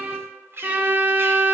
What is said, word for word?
(no speech)